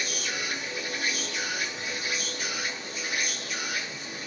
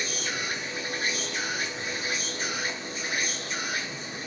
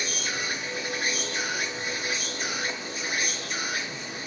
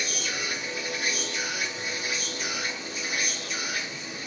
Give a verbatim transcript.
(no speech)